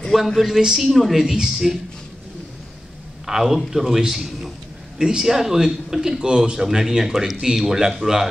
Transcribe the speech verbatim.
Cuando el vecino le dice a otro vecino, le dice algo de cualquier cosa, una línea de colectivo, la cloaca,